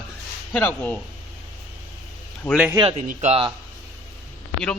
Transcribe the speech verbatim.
해라고 원래 해야 되니까 이런